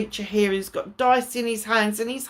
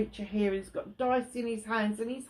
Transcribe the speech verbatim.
Picture here, he's got dice in his hands and he's